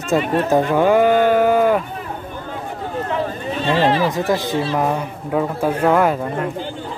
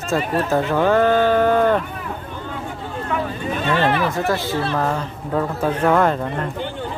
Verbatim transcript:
在古代rồi những người nó sẽ cho xí mà đó cũng ta rồi rồi nè